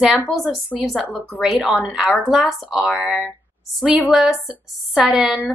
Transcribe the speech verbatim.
Examples of sleeves that look great on an hourglass are sleeveless, satin,